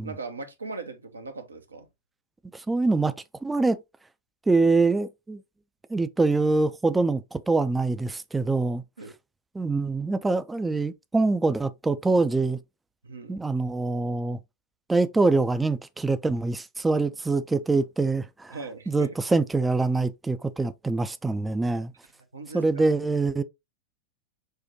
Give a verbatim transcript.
なんか巻き込まれたりとかなかったですか？そういうの巻き込まれてりというほどのことはないですけど、うん。うん、やっぱりコンゴだと当時、うん。あのー大統領が任期切れても居座り続けていて、はい。ずっと選挙やらないっていうことやってましたんでね。本当それですか？で、